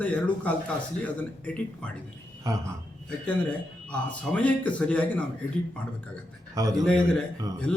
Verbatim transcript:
ಎರಡು ಕಾಲು ತಾಸಲ್ಲಿ ಅದನ್ನು ಎಡಿಟ್ ಮಾಡಿದ್ದೀನಿ. ಹಾಂ ಹಾಂ ಯಾಕೆಂದರೆ ಆ ಸಮಯಕ್ಕೆ ಸರಿಯಾಗಿ ನಾವು ಎಡಿಟ್ ಮಾಡಬೇಕಾಗತ್ತೆ. ಇಲ್ಲೇ ಇದ್ದರೆ ಎಲ್ಲ